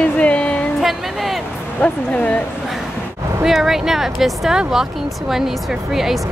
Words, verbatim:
Is in ten minutes. Less than ten minutes. We are right now at Vista, walking to Wendy's for free ice cream.